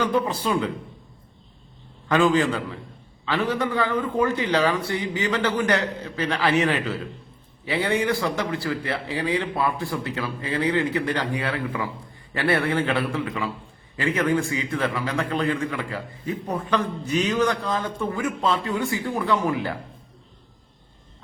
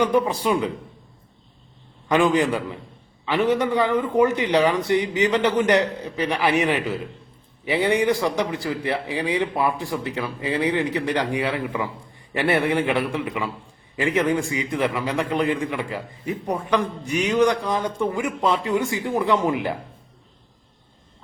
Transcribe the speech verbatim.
എന്തോ പ്രശ്നമുണ്ട് അനൂപേന്ദ്രന്. അനൂപേന്ദ്രന് കാരണം ഒരു ക്വാളിറ്റി ഇല്ല. കാരണം ഈ ഭീമൻ രഘുവിന്റെ പിന്നെ അനിയനായിട്ട് വരും. എങ്ങനെയെങ്കിലും ശ്രദ്ധ പിടിച്ചു പറ്റുക, എങ്ങനെയെങ്കിലും പാർട്ടി ശ്രദ്ധിക്കണം, എങ്ങനെയെങ്കിലും എനിക്ക് എന്തെങ്കിലും അംഗീകാരം കിട്ടണം, എന്നെ ഏതെങ്കിലും ഘടകത്തിൽ എടുക്കണം, എനിക്ക് ഏതെങ്കിലും സീറ്റ് തരണം എന്നൊക്കെയുള്ള കരുതിയിട്ട് നടക്കുക. ഈ പൊട്ടൻ ജീവിതകാലത്ത് ഒരു പാർട്ടി ഒരു സീറ്റും കൊടുക്കാൻ പോകുന്നില്ല.